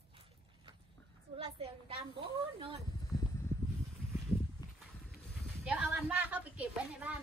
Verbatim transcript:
โซลาร์เซลล์ดำโบ้นนเดี๋ยวเอาอันว่าเข้าไปเก็บไว้ในบ้าน